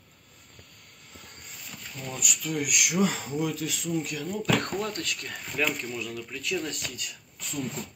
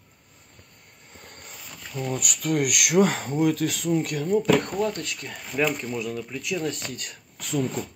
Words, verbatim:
Вот что еще у этой сумки. Ну, прихваточки. Лямки можно на плече носить. Сумку